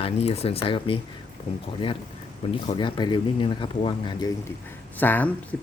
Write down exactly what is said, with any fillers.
อันนี้จะเซ็นไซส์แบบนี้ผมขออนุญาตวันนี้ขออนุญาตไปเร็วนิดนึงนะครับเพราะว่างานเยอะจริงๆสามสิบ